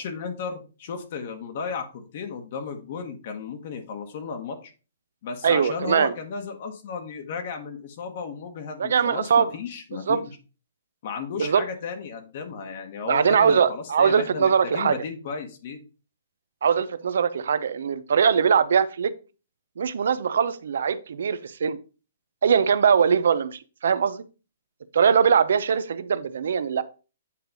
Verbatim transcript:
الانتر شفت مضيع كورتين قدام الجون كان ممكن يخلصوا لنا الماتش، بس أيوة عشان كمان. هو كان نازل اصلا راجع من اصابه ومجهد، راجع من اصابه بالظبط، ما عندوش بالزبط. حاجه تاني يقدمها يعني. هو بعدين عاوز عاوز الفت نظرك لحاجه بديل كويس ليه عاوز الفت نظرك لحاجه ان الطريقه اللي بيلعب بيها فليك مش مناسبه خالص للاعيب كبير في السن ايا كان بقى وليفا ولا مش فاهم قصدي. الطريقه اللي هو بيلعب بيها شرسه جدا بدنيا، لا